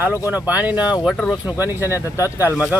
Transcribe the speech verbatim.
આ લોકોને પાણીના વોટર વર્ક્સનું કનેક્શન તત્કાલમાં કરો.